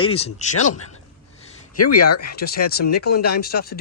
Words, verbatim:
Ladies and gentlemen, here we are. Just had some nickel and dime stuff to do.